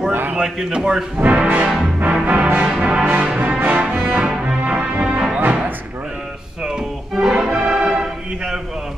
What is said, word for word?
Wow. Like in the march. Wow, that's great. Uh, so you have um,